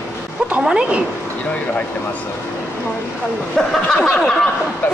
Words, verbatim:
これ玉ねぎいろいろ入ってます。